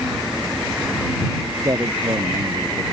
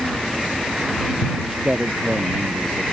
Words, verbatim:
seven ten.